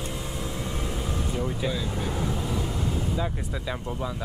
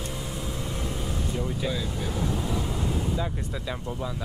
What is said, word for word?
Ia uite. Dacă stăteam pe bandă